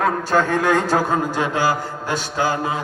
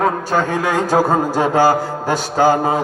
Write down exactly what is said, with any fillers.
চাহিলেই যখন যেটা দেশটা না